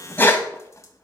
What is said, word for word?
(no speech)